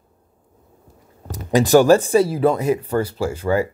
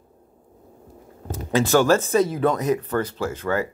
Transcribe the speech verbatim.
And so let's say you don't hit first place, right?